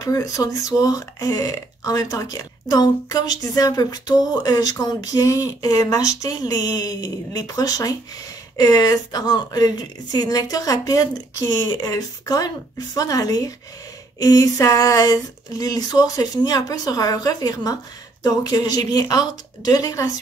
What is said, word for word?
peu son histoire euh, en même temps qu'elle. Donc, comme je disais un peu plus tôt, euh, je compte bien euh, m'acheter les, les prochains. Euh, c'est une lecture rapide qui est euh, quand même fun à lire. Et ça, l'histoire se finit un peu sur un revirement. Donc, euh, j'ai bien hâte de lire la suite.